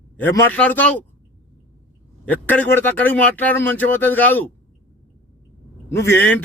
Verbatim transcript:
ఏం మాట్లాడతావు? ఎక్కడికి పడితే అక్కడికి మాట్లాడడం మంచి పద్ధతి కాదు. నువ్వేంటి